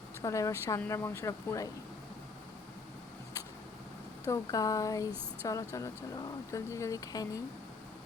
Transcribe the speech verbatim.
চলো এবার সান্নার মাংসটা পুরাই। তো গাইস চলো চলো চলো জলদি জলদি খেয়ে নিই।